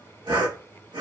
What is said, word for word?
(no speech)